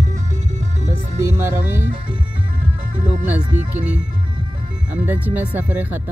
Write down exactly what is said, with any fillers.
बस दे मां रवें लोग नज़दीक की नहीं। आमदन में सफ़र ख़त्म।